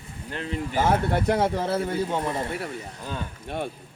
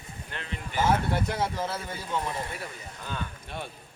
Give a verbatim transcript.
காத்து கச்சா காத்து வராது, வெளியே போக மாட்டாங்க.